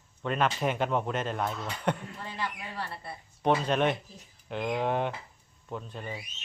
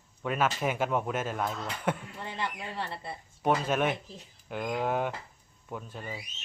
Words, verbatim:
บ่ได้นับแข่งกันว่าผู้ใดได้หลายกว่าบ่ได้นับเลยว่าแล้วก็ปนซะเลยเออปนซะเลย